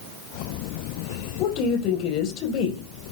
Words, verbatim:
What do you think it is to be?